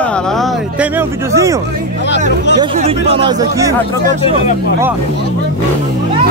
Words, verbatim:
Caralho, tem mesmo um videozinho? Deixa o vídeo pra nós aqui. Ó.